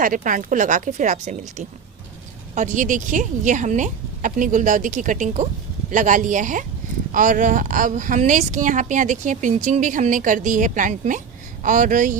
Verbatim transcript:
सारे प्लांट को लगा के फिर आपसे मिलती हूँ। और ये देखिए, ये हमने अपनी गुलदाउदी की कटिंग को लगा लिया है और अब हमने इसकी यहाँ पे यहाँ देखिए पिंचिंग भी हमने कर दी है प्लांट में। और